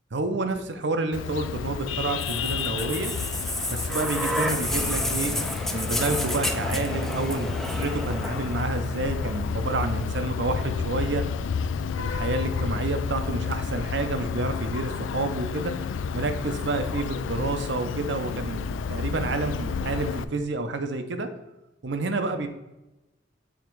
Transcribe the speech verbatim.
هو نفس الحوار اللي أنت قُلته، إن هو بيخترع القنبلة النووية، بس بقى بيجيب فاهم، بيجيب لك إيه، من بدايته بقى كعالم، أول أسرته كان عامل معاها إزاي، كان عبارة عن إنسان متوحِّد شوية، الحياة الاجتماعية بتاعته مش أحسن حاجة، مش بيعرف يدير صحابه وكده، مركِّز بقى فيه في الدراسة وكده، وكان تقريبًا عالم عالم في الفيزيا أو حاجة زي كده، ومن هنا بقى بي